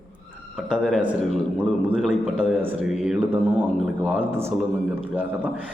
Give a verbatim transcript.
பட்டதாரி ஆசிரியர்கள் முழு முதுகலை பட்டதாரி ஆசிரியர்கள் எழுதணும், அவங்களுக்கு வாழ்த்து சொல்லணுங்கிறதுக்காக தான்